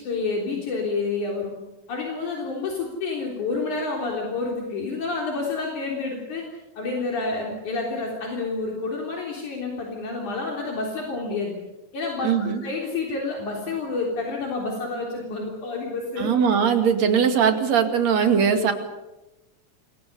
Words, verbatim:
ஏ beach area வரும். அப்படின்னும்போது அது ரொம்ப சுத்தி எங்களுக்கு ஒரு மணி நேரம் ஆகும் அதுல போறதுக்கு. இருந்தாலும் அந்த பஸ்ஸ தான் தேர்ந்தெடுத்து அப்படியே இந்த ர எல்லாத்தையும் ரஸ் அதுல ஒரு கொடூரமான விஷயம் என்னன்னு பார்த்தீங்கன்னா, அந்த மழை வந்தா அந்த பஸ்ல போ முடியாது. ஏன்னா பஸ்ல ம்ஹ்ம். சைடு சீட் எல்லாம் பஸ்ஸே ஒரு தகர டப்பா பஸ்ஸா தான் வச்சிருப்பாங்க பாதி பஸ்ஸு. ஆமா. அந்த ஜன்னல சாத்து சாத்துன்னுவாங்க. சா